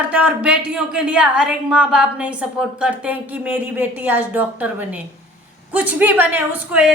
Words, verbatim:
करते हैं और बेटियों के लिए हर एक माँ बाप नहीं सपोर्ट करते हैं कि मेरी बेटी आज डॉक्टर बने, कुछ भी बने, उसको